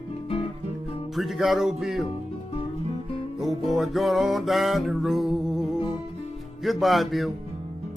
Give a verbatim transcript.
Preacher got old Bill. Old boy going on down the road. Goodbye, Bill.